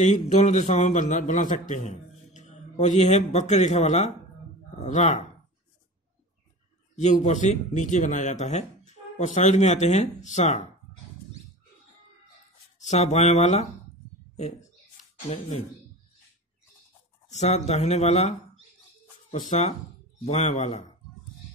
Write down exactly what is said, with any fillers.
ही दोनों दिशाओं में बना, बना सकते हैं। और ये है वक्र रेखा वाला रा, ये ऊपर से नीचे बनाया जाता है। और साइड में आते हैं सा, सा बाएं वाला, ए, नहीं, नहीं सा दाहिने वाला और सा बाएं वाला।